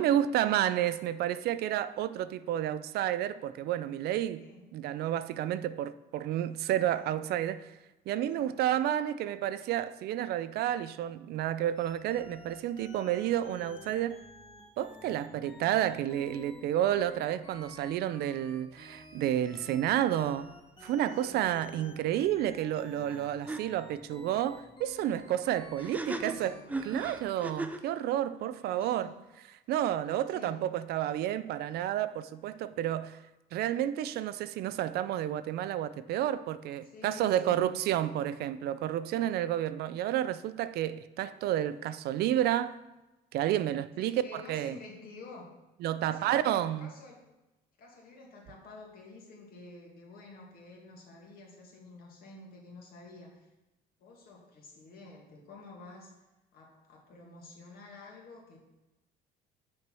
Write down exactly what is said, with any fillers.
Me gusta Manes, me parecía que era otro tipo de outsider, porque bueno, Milei ganó básicamente por, por ser outsider, y a mí me gustaba Manes, que me parecía, si bien es radical, y yo nada que ver con los radicales, me parecía un tipo medido, un outsider. ¿Vos viste la apretada que le, le pegó la otra vez cuando salieron del, del Senado? Fue una cosa increíble que lo, lo, lo, así lo apechugó. Eso no es cosa de política, eso es... Claro, qué horror, por favor. No, lo otro tampoco estaba bien, para nada, por supuesto, pero realmente yo no sé si nos saltamos de Guatemala a Guatepeor, porque sí, casos de corrupción, por ejemplo, corrupción en el gobierno, y ahora resulta que está esto del caso Libra, que alguien me lo explique, Que no se porque investigó. lo Ese taparon. caso, el caso libre está tapado, que dicen que, que bueno, que él no sabía, se hace el inocente, que no sabía. Vos sos presidente, ¿cómo vas a, a promocionar algo que